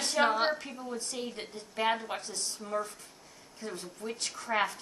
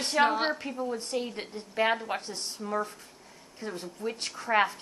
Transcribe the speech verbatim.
Younger, not. people would say that it's bad to watch this Smurf because it was witchcraft